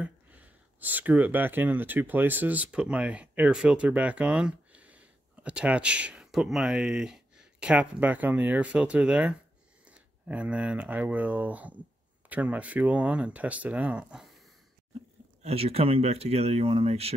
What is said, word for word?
screw it back in in the two places, put my air filter back on, attach, put my cap back on the air filter there, and then I will turn my fuel on and test it out. As you're coming back together, you want to make sure